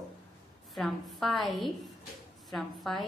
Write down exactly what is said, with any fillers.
From five, from five